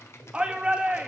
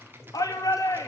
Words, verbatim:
Are you ready?